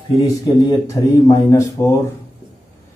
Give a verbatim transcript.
फिर इसके लिए थ्री माइनस फोर